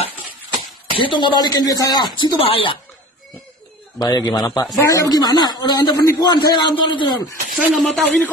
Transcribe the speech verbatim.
Situ nggak balikin duit saya, situ bahaya. Bahaya gimana Pak? Bahaya gimana? Oleh Anda penipuan, saya lantar itu. Saya nggak mau tahu ini.